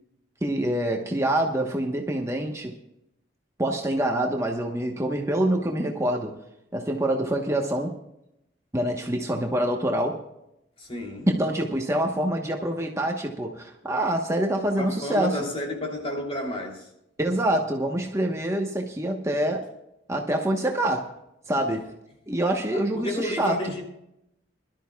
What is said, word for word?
que é criada, foi independente. Posso estar enganado, mas eu me, que eu me, pelo meu que eu me recordo, essa temporada foi a criação da Netflix, foi uma temporada autoral. Sim. Então, tipo, isso é uma forma de aproveitar, tipo, ah, a série tá fazendo a fama da sucesso. série para tentar lucrar mais. Exato, vamos espremer isso aqui até, até a fonte secar, sabe? E eu acho, eu julgo Porque isso no livro, chato. origi-